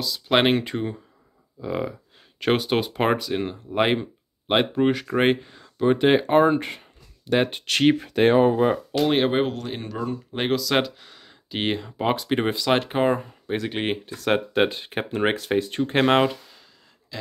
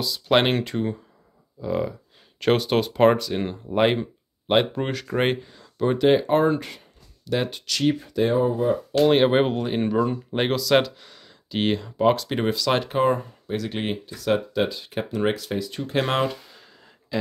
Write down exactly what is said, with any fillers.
was planning to uh, choose those parts in lime, light bluish gray, but they aren't that cheap. They are only available in one Lego set, the Box Beater with Sidecar, basically the set that Captain Rex Phase two came out.